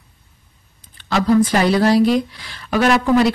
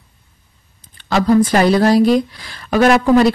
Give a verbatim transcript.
अब हम सिलाई लगाएंगे। अगर आपको हमारी